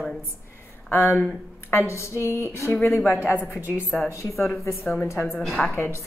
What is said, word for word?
Um, and she, she really worked as a producer. She thought of this film in terms of a package.